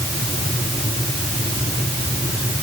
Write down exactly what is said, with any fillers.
(no speech)